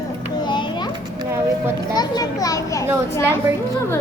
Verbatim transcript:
McLaren? No, we put that. Is that McLaren? No, it's Lamborghini.